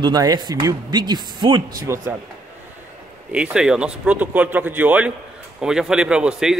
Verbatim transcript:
Na F mil Bigfoot, moçada. É isso aí, ó. Nosso protocolo de troca de óleo. Como eu já falei pra vocês,